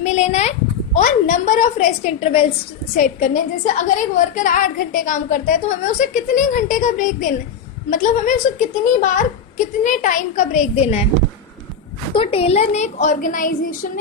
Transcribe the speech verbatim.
में लेना है और number of rest intervals set करने हैं। जैसे अगर एक वर्कर आठ घंटे काम करता है तो हमें उसे कितने घंटे का ब्रेक देना है, मतलब हमें उसे कितनी बार कितने टाइम का ब्रेक देना है। तो टेलर ने एक ऑर्गेनाइजेशन